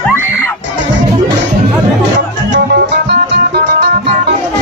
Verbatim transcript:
(no speech)